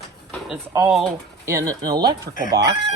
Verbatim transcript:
It's all in an electrical box.